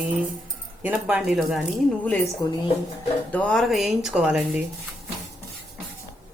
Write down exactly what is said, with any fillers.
ఇనపబాండీలో కానీ నువ్వులు వేసుకొని దోరగా వేయించుకోవాలండి.